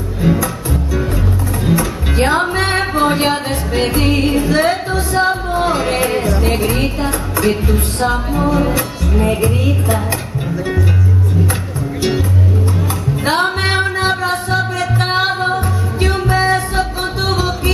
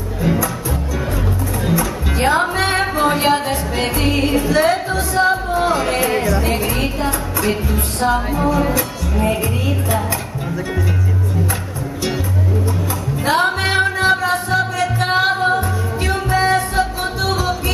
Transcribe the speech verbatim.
Ya me voy a despedir de tus amores, negrita, de tus amores, negrita. Dame